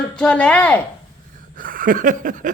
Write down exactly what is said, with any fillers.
চলে